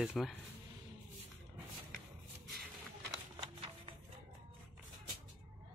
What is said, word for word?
इसमें